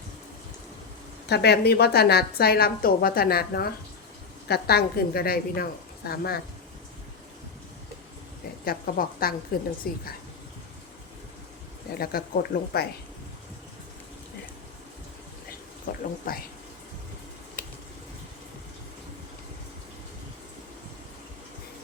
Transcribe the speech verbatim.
ถ้าแบบนี้บ่ถนัดใส่ลำโตบ่ถนัดเนาะก็ตั้งขึ้นก็ได้พี่น้องสามารถจับกระบอกตั้งขึ้นจังซี่ค่ะแล้วก็กดลงไปกดลงไป